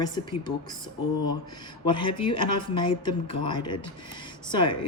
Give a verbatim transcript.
recipe books or what have you, and I've made them guided. So